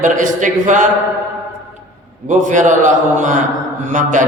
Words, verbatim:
beristighfar, ghufira lahuma, maka